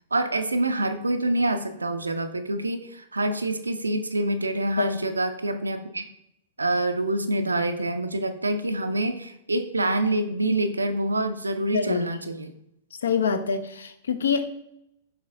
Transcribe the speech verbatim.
और ऐसे में हर कोई तो नहीं आ सकता उस जगह पे, क्योंकि हर चीज़ की सीट्स लिमिटेड है, हर जगह के अपने अपने रूल्स निर्धारित है। मुझे लगता है कि हमें एक प्लान ले भी लेकर बहुत ज़रूरी ज़रूर, चलना चाहिए। सही बात है, क्योंकि